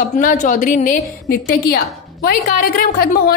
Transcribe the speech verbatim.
सपना चौधरी ने नृत्य किया। वही कार्यक्रम खत्म होने